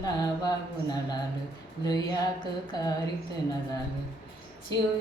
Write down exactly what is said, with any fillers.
ना वागून लाल लयाक कारित ना झालं शिव